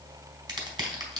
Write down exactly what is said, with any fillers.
(no speech)